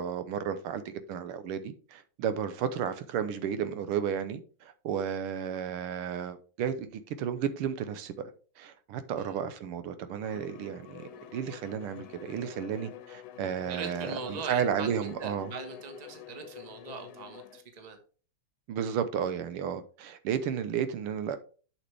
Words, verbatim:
مرّة انفعلت جدًا على أولادي، ده من فترة على فكرة مش بعيدة من قريّبة يعني، و جاي جيت ألوم جيت لِمت نفسي بقى، قعدت أقرا إمم. بقى في الموضوع، طب أنا ليه يعني إيه اللي خلّاني أعمل كده، إيه اللي خلّاني قريت في آآ الموضوع يعني أنفعل بعد ما عليهم أنت آه. بعد ما أنت لُمت نفسك قريت في الموضوع أو تعمقت فيه كمان. بالضبط آه، يعني آه، لقيت إن لقيت إن أنا لأ